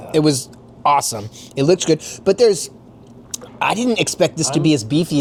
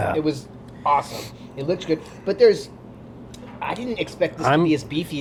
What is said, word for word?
Yeah. It was awesome. It looks good, but there's. I didn't expect this I'm, to be as beefy